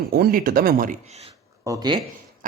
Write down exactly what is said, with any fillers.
only to the memory. Okay.